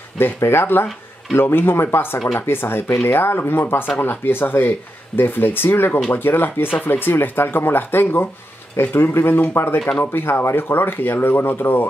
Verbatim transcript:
despegarla. Lo mismo me pasa con las piezas de P L A, lo mismo me pasa con las piezas de, de flexible, con cualquiera de las piezas flexibles tal como las tengo. Estoy imprimiendo un par de canopies a varios colores que ya luego en otro,